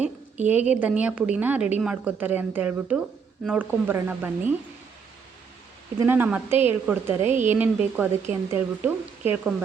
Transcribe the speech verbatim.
ಹೇಗೆ ಧನಿಯಾ ಪುಡಿನ ರೆಡಿ ಮಾಡ್ಕೋತಾರೆ ಅಂತ ಹೇಳ್ಬಿಟ್ಟು ನೋಡ್ಕೊಂಬರೋಣ ಬನ್ನಿ. ಇದನ್ನು ನಮ್ಮ ಅತ್ತೆ ಹೇಳ್ಕೊಡ್ತಾರೆ, ಏನೇನು ಬೇಕು ಅದಕ್ಕೆ ಅಂತ ಹೇಳ್ಬಿಟ್ಟು ಕೇಳ್ಕೊಂಬ